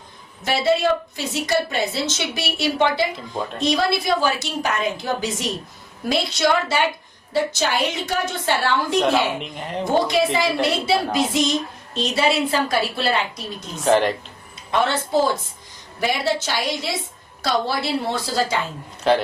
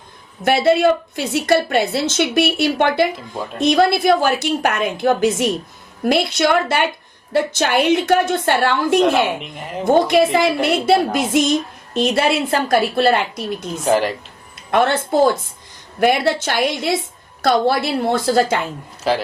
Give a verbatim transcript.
Whether your physical presence should be important, important. Even if you're working parent, you're busy, make sure that the child का जो surrounding, surrounding है, है वो कैसा है, make them busy either in some curricular activities, correct, or a sports where the child is covered in most of the time. Correct.